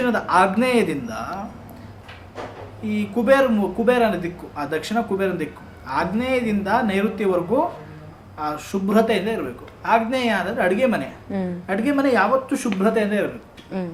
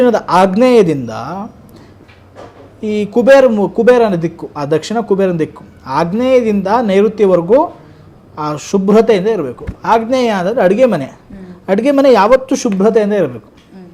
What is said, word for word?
ಆಗ್ನೇಯದಿಂದ ಈ ಕುಬೇರ ಕುಬೇರನ ದಿಕ್ಕು, ಆ ದಕ್ಷಿಣ ಕುಬೇರನ ದಿಕ್ಕು, ಆಗ್ನೇಯದಿಂದ ನೈಋತ್ಯವರೆಗೂ ಆ ಶುಭ್ರತೆಯಿಂದ ಇರಬೇಕು. ಆಗ್ನೇಯ ಅಂದರೆ ಅಡುಗೆ ಮನೆ, ಅಡುಗೆ ಮನೆ ಯಾವತ್ತೂ ಶುಭ್ರತೆಯಿಂದ ಇರಬೇಕು.